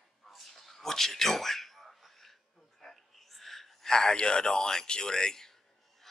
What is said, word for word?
What you doing? How you doing, cutie?